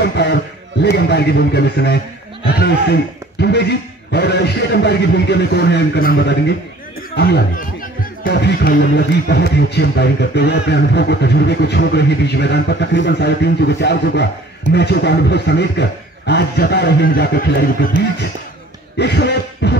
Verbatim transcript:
Leg umpire की भूमिका में समय अखिलेश सिंह दुबे जी और स्टेट अंपायर की भूमिका में कौन है उनका नाम बता देंगे? अमला जी। तौफीक भाई अमला जी बहुत ही अच्छी अंपायरिंग करते हुए अपने अनुभव को तजुर्बे को छोड़ रहे हैं बीच मैदान पर तकरीबन साढ़े तीन सौ चार सौ का मैचों का अनुभव समेट कर आज जता रहे हैं जाकर खिलाड़ियों के बीच। एक समय